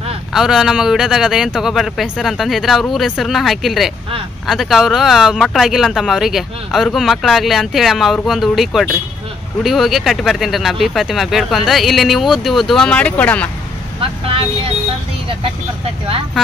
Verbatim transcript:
ಅವ್ರು ನಮ್ಮ ವಿಡಿಯೋದಾಗ ಅದೇನ್ ತಗೋಬೇಡ್ರಿ ಹೆಸರು ಅಂತಂದ್ ಹೇಳಿದ್ರೆ ಅವ್ರ ಊರ ಹೆಸರನ್ನ ಹಾಕಿಲ್ರಿ. ಅದಕ್ಕೆ ಅವ್ರು ಮಕ್ಳಾಗಿಲ್ಲ ಅಂತಮ್ಮ ಅವ್ರಿಗೆ, ಅವ್ರಿಗೂ ಮಕ್ಳಾಗ್ಲಿ ಅಂತ ಹೇಳಿ ಅಮ್ಮ ಅವ್ರಿಗೂ ಒಂದು ಉಡಿ ಕೊಡ್ರಿ. ಉಡಿ ಹೋಗಿ ಕಟ್ಟಿ ಬರ್ತೀನಿ ನಾ ಬಿ ಫಾತಿಮಾ ಬೇಡ್ಕೊಂಡ್. ಇಲ್ಲಿ ನೀವು ದುವಾ ಮಾಡಿ ಕೊಡಮ್ಮ.